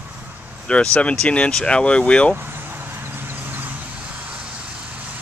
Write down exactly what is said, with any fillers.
They're a seventeen inch alloy wheel.